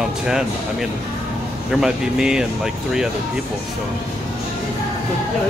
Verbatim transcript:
ten. I mean, there might be me and like three other people, so. But, yeah,